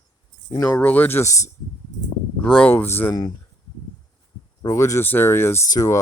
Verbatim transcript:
you know, religious groves and religious areas to uh,